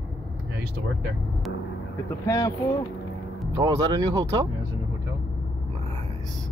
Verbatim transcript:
Yeah, I used to work there. Get the pan full. Oh, is that a new hotel? Yeah, it's a new hotel. Nice.